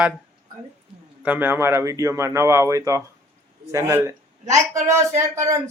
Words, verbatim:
તમે અમારા વિડીયોમાં નવા હોય તો ચેનલ લાઈક કરો, શેર કરો.